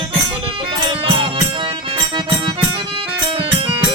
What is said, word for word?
(no speech)